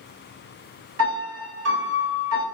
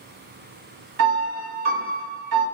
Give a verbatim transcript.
(no speech)